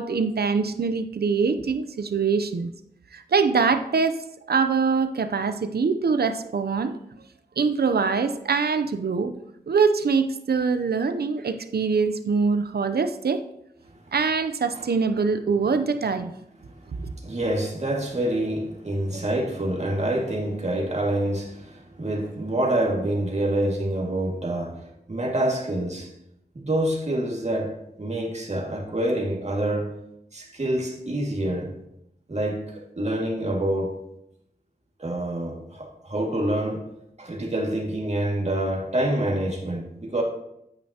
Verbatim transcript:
intentionally creating situations like that tests our capacity to respond, improvise, and grow, which makes the learning experience more holistic and sustainable over the time. Yes, that's very insightful, and I think it aligns with what I've been realizing about uh, meta skills. Those skills that makes uh, acquiring other skills easier, like learning about uh, h- how to learn critical thinking and uh, time management. Because